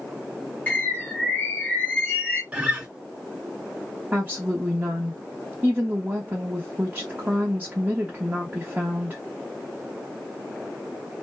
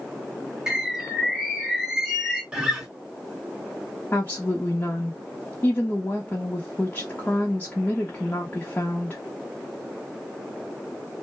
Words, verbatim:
Absolutely none. Even the weapon with which the crime was committed could not be found.